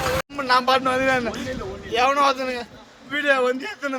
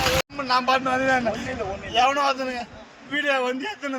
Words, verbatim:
நான் பாட்டு வந்து எவனோ ஒருத்தனுங்க வீடியோ வந்து எத்தனை